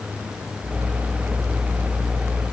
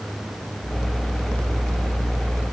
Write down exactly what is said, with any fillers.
(no speech)